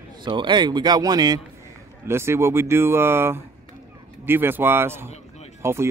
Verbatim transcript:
So, hey, we got one in. Let's see what we do uh, defense-wise. Hopefully